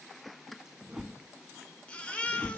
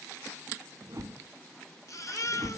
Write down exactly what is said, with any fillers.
(no speech)